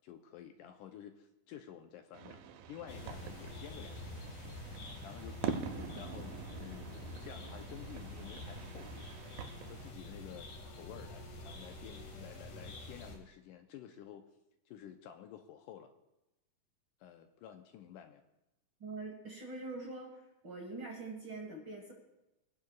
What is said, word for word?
就可以。然后就是这是我们在放量，另外一个是编个两，然后就然后嗯这样的话根据你那个牛排的厚度和自己的那个口味来，然后来编来来来掂量这个时间。这个时候就是掌握一个火候了。呃，不知道你听明白没有？呃，是不是就是说我一面先煎，等变色，